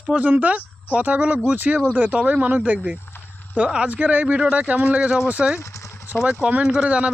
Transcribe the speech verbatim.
পর্যন্ত কথাগুলো গুছিয়ে বলতে হবে, তবেই মানুষ দেখবে। তো আজকের এই ভিডিওটা কেমন লেগেছে অবশ্যই সবাই কমেন্ট করে জানাবে।